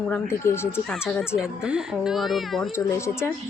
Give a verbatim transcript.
গ্রাম থেকে এসেছি, কাছাকাছি একদম। ও আর ওর বর চলে এসেছে।